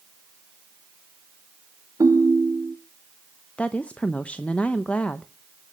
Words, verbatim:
That is promotion, and I am glad.